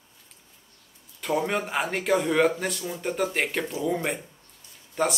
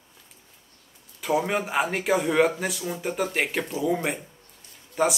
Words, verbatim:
Tommy und Annika hörten es unter der Decke brummen. Das